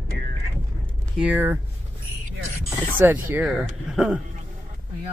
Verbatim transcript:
Here. Here. It said here.